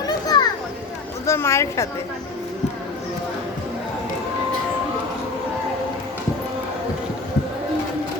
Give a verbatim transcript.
তোর মায়ের সাথে।